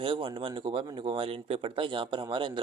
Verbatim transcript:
है वो अंडमान निकोबार में निकोबार आइलैंड पे पड़ता है, जहाँ पर हमारा इंदिरा